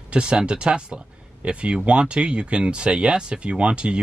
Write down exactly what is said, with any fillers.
to send to Tesla. If you want to, you can say yes. If you want to, you